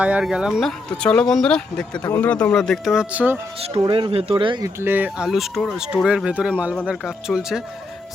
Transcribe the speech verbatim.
আর গেলাম না। তো চলো বন্ধুরা দেখতে থাকো। বন্ধুরা তোমরা দেখতে পাচ্ছ স্টোরের ভেতরে, ইটলে আলু স্টোর, স্টোরের ভেতরে মাল বাঁধার কাজ চলছে।